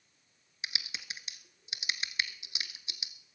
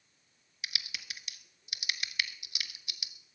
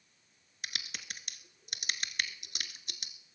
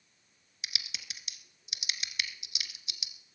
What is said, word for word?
(no speech)